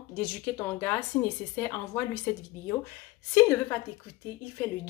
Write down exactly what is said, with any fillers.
d'éduquer ton gars. Si nécessaire, envoie-lui cette vidéo. S'il ne veut pas t'écouter, il fait le